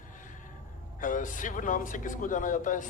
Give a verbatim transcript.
शिव नाम से किसको जाना जाता है?